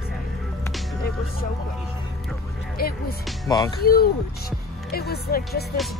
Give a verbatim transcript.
It was so good. It was Monk. huge. It was like just this